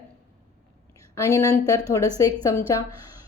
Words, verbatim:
आणि नंतर थोडंसं एक चमचा